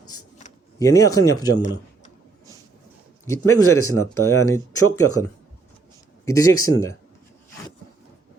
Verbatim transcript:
Yeni yakın yapacağım bunu. Gitmek üzeresin hatta. Yani çok yakın. Gideceksin de.